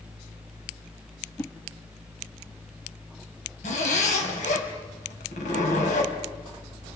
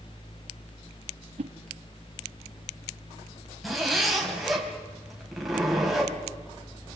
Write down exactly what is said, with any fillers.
(no speech)